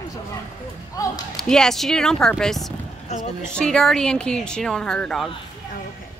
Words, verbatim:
Oh. Yes, she did it on purpose. Oh, okay. She'd already in queued. She don't want to hurt her dog. Oh, okay.